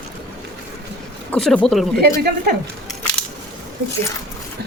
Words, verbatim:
কতটা বোতলের মতো